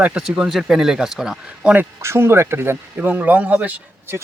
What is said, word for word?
একটা সিকোয়েন্সের প্যানেলে কাজ করা, অনেক সুন্দর একটা ডিজাইন এবং লং হবে